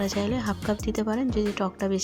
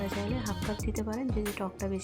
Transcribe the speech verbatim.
চাইলে half cup দিতে পারেন যদি টকটা বেশি